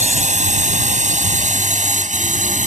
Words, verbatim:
(no speech)